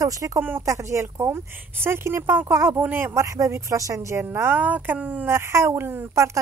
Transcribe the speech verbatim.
واش لي كومونتير ديالكم. السائل كي ني با انكور ابوني مرحبا بك في لاشين ديالنا. كنحاول نبارطاجي